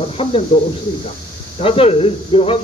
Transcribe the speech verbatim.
한 명 더 없으니까 다들 묘하게